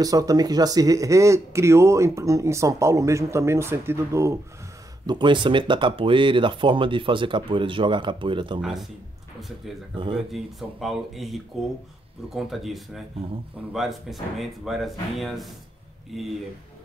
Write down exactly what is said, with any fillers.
Pessoal também que já se recriou em, em São Paulo mesmo, também no sentido do, do conhecimento da capoeira e da forma de fazer capoeira, de jogar capoeira também. Ah, sim, com certeza. A capoeira uhum. de São Paulo enricou por conta disso, né? Uhum. Foram vários pensamentos, várias linhas e